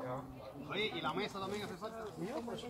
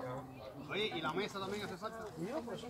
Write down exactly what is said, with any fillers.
Oye, ¿y la mesa también hace falta? Yo, por eso